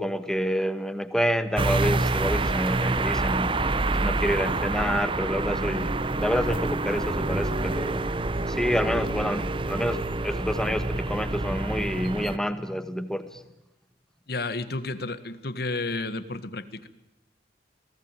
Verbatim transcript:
como que me, me cuentan, o a veces, o a veces me, me dicen si no quiero ir a entrenar, pero la verdad soy, la verdad soy un poco perezoso para eso, pero sí, al menos, bueno, al menos estos dos amigos que te comento son muy, muy amantes a estos deportes. Ya, ¿y tú qué, tú qué deporte practicas?